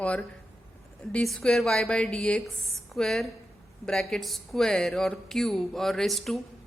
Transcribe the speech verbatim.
और D square Y by D x square bracket square और cube और raise to